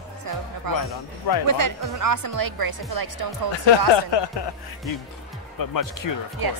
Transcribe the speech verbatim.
So no problem. Right on. Right with on. It with an awesome leg brace. I feel like Stone Cold Steve Austin. You, but much cuter, of yes. course.